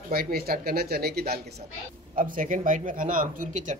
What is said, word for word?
Bite में start करना चने की दाल के साथ। अब सेकंड बाइट में खाना आमचूर की चटनी